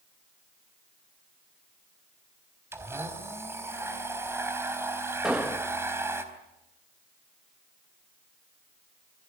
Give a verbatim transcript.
(no speech)